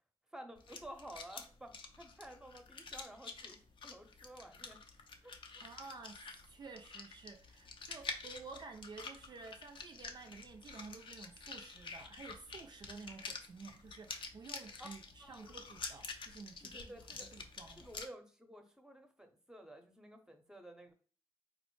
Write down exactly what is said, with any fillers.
饭都做好了，把菜放到冰箱，然后煮，然后吃了碗面。啊，确实是。就我感觉就是像这边卖的面基本上都是那种速食的，还有速食的那种火鸡面，就是不用你上锅煮的，就是你直接对这个这个这个我有吃过，吃过这个粉色的，就是那个粉色的那个